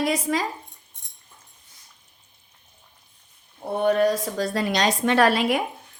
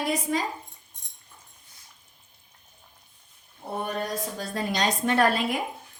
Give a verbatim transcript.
इसमें और सब्ज़ धनिया इसमें डालेंगे